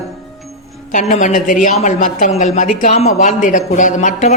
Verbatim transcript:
கண்ணு மண்ணு தெரியாமல் மற்றவங்கள் மதிக்காம வாழ்ந்திடக்கூடாது. மற்றவர்